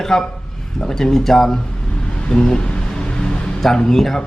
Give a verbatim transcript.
นะครับแล้วก็จะมีจานเป็นจานอย่างนี้นะครับ